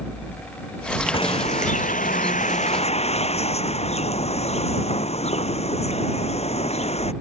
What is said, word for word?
(no speech)